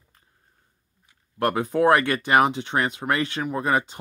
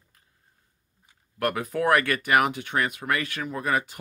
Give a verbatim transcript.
But before I get down to transformation, we're going to talk